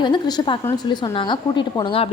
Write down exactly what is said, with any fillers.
வந்து கிருஷி பார்க்கணும்னு சொல்லி சொன்னாங்க, கூட்டிகிட்டு போடுங்க அப்படி